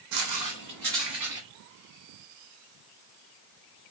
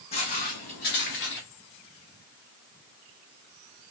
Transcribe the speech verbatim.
(no speech)